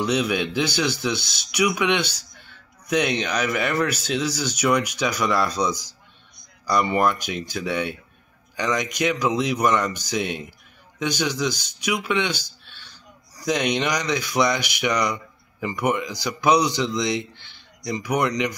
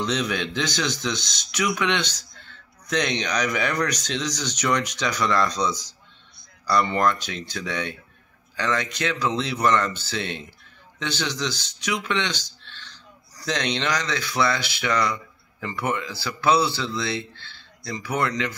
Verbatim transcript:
live in. This is the stupidest thing I've ever seen. This is George Stephanopoulos I'm watching today, and I can't believe what I'm seeing. This is the stupidest thing. You know how they flash uh, important, supposedly important information